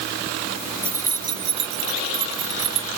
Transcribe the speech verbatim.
(no speech)